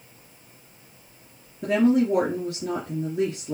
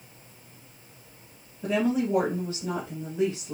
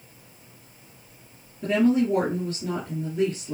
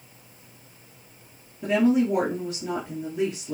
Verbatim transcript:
But Emily Wharton was not in the least